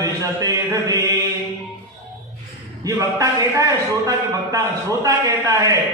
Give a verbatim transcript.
ये वक्ता कहता है, श्रोता की वक्ता श्रोता कहता है